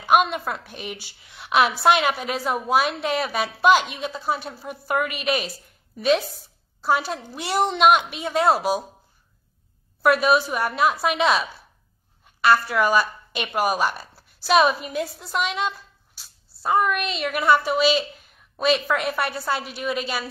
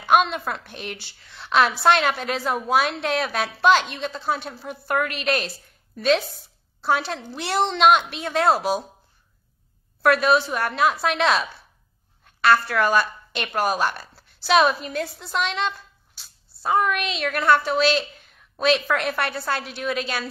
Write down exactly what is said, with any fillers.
on the front page. Um, sign up. It is a one-day event, but you get the content for thirty days. This content will not be available for those who have not signed up after April eleventh. So if you missed the sign up, sorry, you're going to have to wait, wait for if I decide to do it again